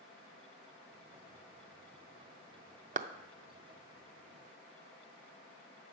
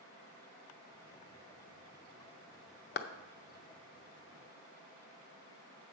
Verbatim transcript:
(no speech)